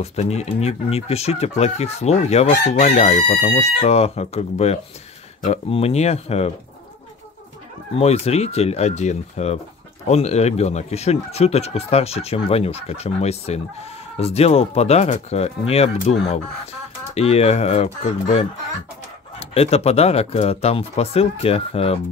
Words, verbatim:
Просто не, не, не пишите плохих слов, я вас умоляю, потому что, как бы, мне, мой зритель один, он ребенок, еще чуточку старше, чем Ванюшка, чем мой сын, сделал подарок, не обдумав. И, как бы, это подарок, там в посылке